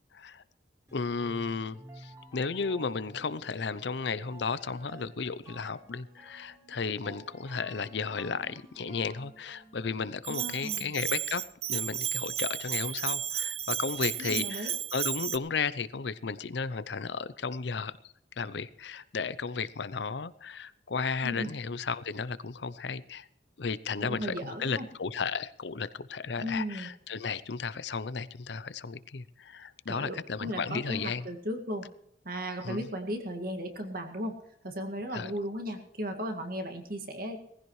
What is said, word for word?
Ừm, nếu như mà mình không thể làm trong ngày hôm đó xong hết được, ví dụ như là học đi, thì mình cũng có thể là dời lại nhẹ nhàng thôi. Bởi vì mình đã có một cái Ừm. cái ngày backup để mình cái hỗ trợ cho ngày hôm sau. Và công việc thì Đồng ý. nói đúng đúng ra thì công việc mình chỉ nên hoàn thành ở trong giờ làm việc, để công việc mà nó qua đến Ừm. ngày hôm sau thì nó là cũng không hay. Vì thành ra Cũng mình hơi phải có một dở cái lịch ha. cụ thể, cụ lịch cụ thể ra, à, Ừm. giờ này chúng ta phải xong cái này, chúng ta phải xong cái kia. Đó Hiểu là được, cách là tức mình là quản lý có kế thời hoạch gian. từ trước luôn. À, còn phải biết Ừm. quản lý thời gian để cân bằng, đúng hông? Thật sự hôm nay rất là Ờ. vui luôn á nha, khi mà có cơ hội nghe bạn chia sẻ